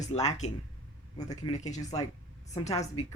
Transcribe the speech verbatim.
is lacking with the communication. It's like sometimes to be